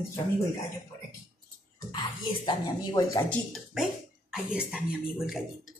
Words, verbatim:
Nuestro amigo el gallo por aquí. Ahí está mi amigo el gallito, ¿ven? Ahí está mi amigo el gallito.